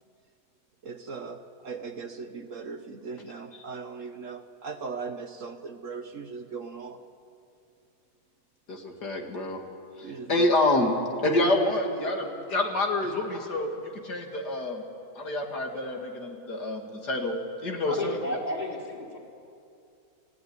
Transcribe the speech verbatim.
It's uh, I, I guess it'd be better if you didn't know. I don't even know. I thought I missed something, bro. She was just going on. That's a fact, bro. Hey, um, if y'all want, y'all the, y'all the moderators with me, so you can change the um. I know y'all probably better at making the the, um, the title, even though it's.